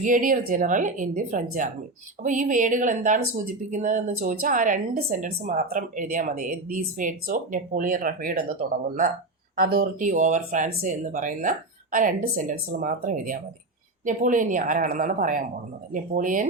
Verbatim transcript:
Brigadier general in the French army. അപ്പോൾ ഈ വേർഡുകൾ എന്താണ് സൂചിപ്പിക്കുന്നതെന്ന് ചോദിച്ചാൽ ആ രണ്ട് സെൻറ്റൻസ് മാത്രം എഴുതിയാൽ മതി. ദീസ് വേർഡ്സ് ഓഫ് നെപ്പോളിയൻ റഫേഡ് എന്ന് തുടങ്ങുന്ന അതോറിറ്റി ഓവർ ഫ്രാൻസ് എന്ന് പറയുന്ന ആ രണ്ട് സെൻറ്റൻസുകൾ മാത്രം എഴുതിയാൽ മതി. നെപ്പോളിയൻ ആരാണെന്നാണ് പറയാൻ പോകുന്നത്. നെപ്പോളിയൻ